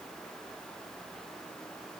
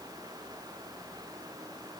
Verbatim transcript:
(no speech)